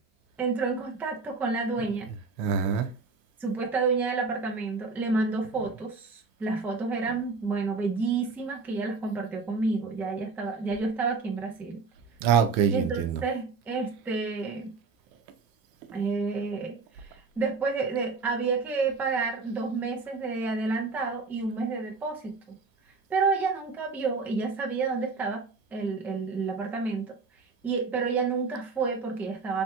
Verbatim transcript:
entró en contacto con la dueña, Ajá. supuesta dueña del apartamento, le mandó fotos. Las fotos eran, bueno, bellísimas, que ella las compartió conmigo. Ya ella estaba, ya yo estaba aquí en Brasil. Ah, ok, Y entiendo. entonces, este, eh, después de, de- había que pagar dos meses de adelantado y un mes de depósito. Pero ella nunca vio, ella sabía dónde estaba el, el- el apartamento, y, pero ella nunca fue porque ella estaba